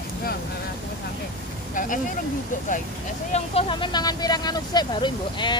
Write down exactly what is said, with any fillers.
Nah, nah, aku sampe. Lah, ese rong juga, guys. Ese yang kok sampean mangan pirang anu sik baru mbok es.